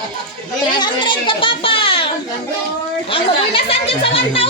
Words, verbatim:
three hundred ka, Papa. Ang huwag na saan din sa one thousand.